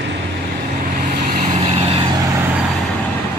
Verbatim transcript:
(no speech)